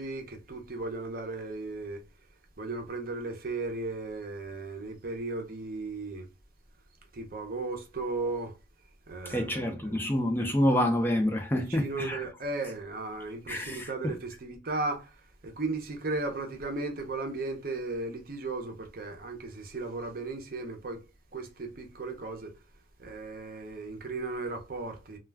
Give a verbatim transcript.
che tutti vogliono andare, vogliono prendere le ferie nei periodi tipo agosto. Eh, eh certo, nessuno, nessuno va a novembre. Vicino delle, eh, in prossimità delle festività, e quindi si crea praticamente quell'ambiente litigioso, perché anche se si lavora bene insieme, poi queste piccole cose eh, incrinano i rapporti.